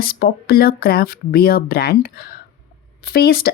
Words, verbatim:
popular craft beer brand faced